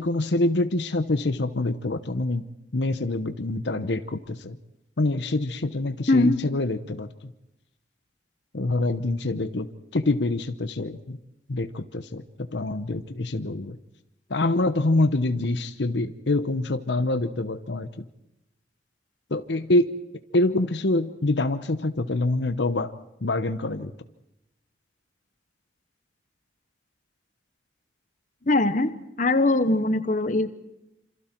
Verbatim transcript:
কোনো সেলিব্রিটির সাথে সে স্বপ্ন দেখতে পারত। মানে মেয়ে সেলিব্রিটি মানে তারা ডেট করতেছে। মানে সেটা সেটা নাকি সে হুম। ইচ্ছা করে দেখতে পারত। ধরো একদিন সে দেখলো কেটি পেরির সাথে সে ডেট করতেছে। তারপর আমাদেরকে এসে বলবে। তা আমরা তখন মনে হতো যে ইস! যদি এরকম স্বপ্ন আমরা দেখতে পারতাম আরকি। তো এ এ এরকম কিছু যদি আমার কাছে থাকতো তাহলে মনে হয় এটাও বা বার্গেন করা যেত। হ্যাঁ, আরো মনে করো এই